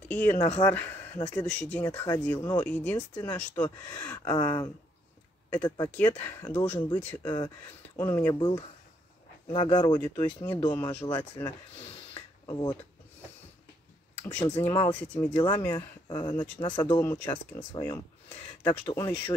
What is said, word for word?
И нагар на следующий день отходил. Но единственное, что э, этот пакет должен быть, э, он у меня был на огороде, то есть не дома желательно. Вот. В общем, занималась этими делами э, значит, на садовом участке на своем. Так что он еще